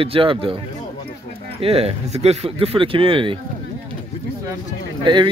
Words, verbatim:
Good job, though. Wonderful, man. Yeah, it's a good for, good for the community. Every